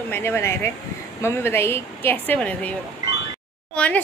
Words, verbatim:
तो मैंने बनाए थे। मम्मी बताइए कैसे बने थे ये बताओ।